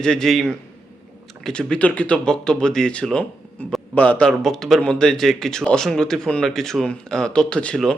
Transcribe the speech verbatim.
যে যেই কিছু বিতর্কিত বক্তব্য দিয়েছিল বা তার বক্তব্যের মধ্যে যে কিছু অসঙ্গতিপূর্ণ কিছু তথ্য ছিল